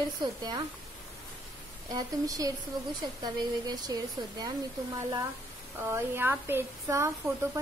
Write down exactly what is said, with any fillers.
Shades होत्या, ह्या तुम्ही शेड्स बघू शकता, वेगवेगळ्या शेड्स होत्या. मी तुम्हाला या पेजचा फोटो पण